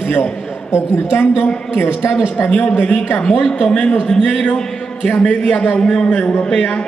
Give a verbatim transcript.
ocultando que o Estado español dedica moito menos diñeiro que a media da Unión Europea